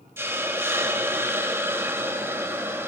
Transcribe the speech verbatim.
(no speech)